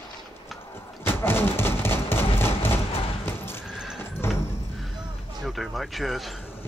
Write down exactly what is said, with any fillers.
You'll do, mate. Cheers.